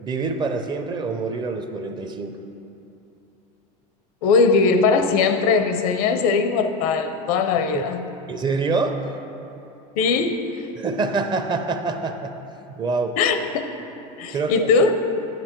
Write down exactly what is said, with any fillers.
¿Vivir para siempre o morir a los cuarenta y cinco? Uy, vivir para siempre, mi sueño es ser inmortal toda la vida. ¿En serio? ¿Sí? Wow. Creo ¿Y tú? que